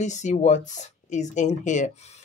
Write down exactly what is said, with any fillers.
see what is in here.